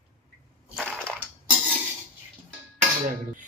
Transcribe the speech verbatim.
(no speech)